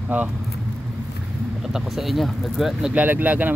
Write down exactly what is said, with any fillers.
Oh, pakita ko sa inyo, Nag, naglalaglagan